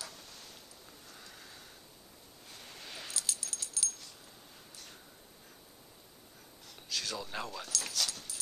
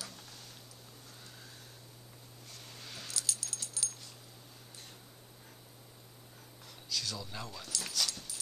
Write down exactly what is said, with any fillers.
She's all, now what?